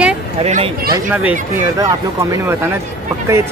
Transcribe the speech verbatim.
अरे नहीं गाइस, मैं बेइज्जती नहीं करता, आप लोग कमेंट में बताना पक्का ये